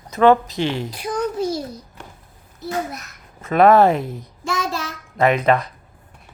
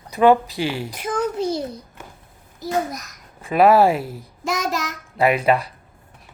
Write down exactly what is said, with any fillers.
트로피. 트로피. fly. 나다. 날다.